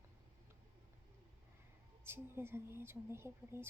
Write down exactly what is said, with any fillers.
친구의 장애에 좀 더 희불이